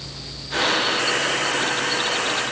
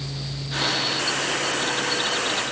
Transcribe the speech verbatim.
(no speech)